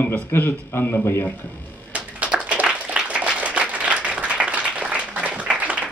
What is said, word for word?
расскажет Анна Боярка.